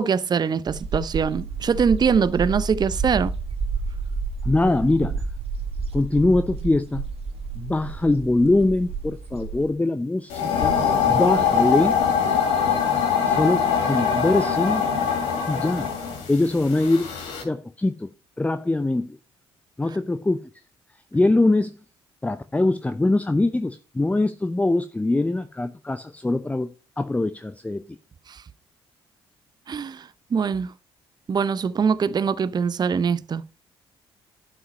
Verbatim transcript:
qué hacer en esta situación. Yo te entiendo, pero no sé qué hacer. Nada, mira, continúa tu fiesta. Baja el volumen, por favor, de la música. Bájale. Solo conversen y ya. Ellos se van a ir de a poquito, rápidamente. No te preocupes. Y el lunes, trata de buscar buenos amigos, no estos bobos que vienen acá a tu casa solo para aprovecharse de ti. Bueno, bueno, supongo que tengo que pensar en esto.